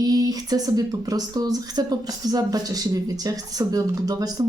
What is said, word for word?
i chcę sobie po prostu, chcę po prostu zadbać o siebie, wiecie, chcę sobie odbudować tą